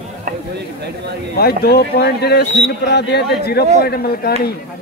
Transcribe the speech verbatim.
भाई दो पॉइंट जेडे सिंहपुरा दे ते जीरो पॉइंट मलकानी।